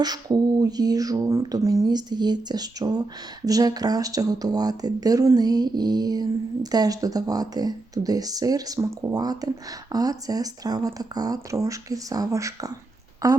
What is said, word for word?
важку їжу, то мені здається, що вже краще готувати деруни і теж додавати туди сир, смакувати, а це страва така трошки заважка. А